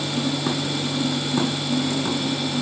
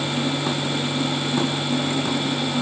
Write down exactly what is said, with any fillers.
(no speech)